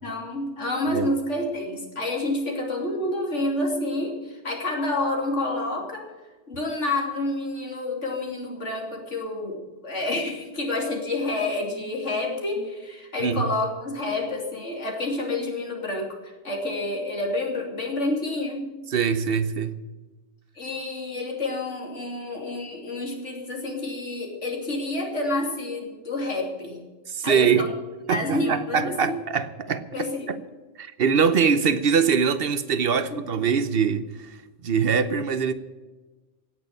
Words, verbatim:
Então, amo as músicas deles. Aí a gente fica todo mundo ouvindo assim, aí cada hora um coloca, do nada o menino, tem um menino branco aqui o, é, que gosta de, ré, de rap, aí ele Hum. coloca uns rap assim, é porque a gente chama ele de menino branco, é que ele é bem, br- bem branquinho. Sei, sei, sei. E ele tem um, um, um, um espírito assim que ele queria ter nascido do rap. Aí ele fica Sei. nas rimas assim, assim. Ele não tem, você diz assim, ele não tem um estereótipo, talvez, de, de rapper, mas ele